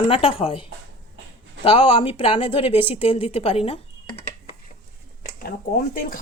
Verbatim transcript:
রান্নাটা হয়। তাও আমি প্রাণে ধরে বেশি তেল দিতে পারি না, কেন কম তেল